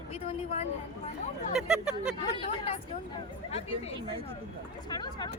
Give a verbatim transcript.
With only one hand. Don't, don't touch, don't touch. Happy face.